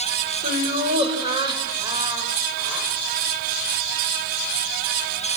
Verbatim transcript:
Flu, ha, ha.